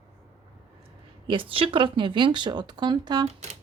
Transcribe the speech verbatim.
Jest trzykrotnie większy od kąta